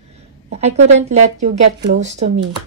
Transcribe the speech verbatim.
I couldn't let you get close to me.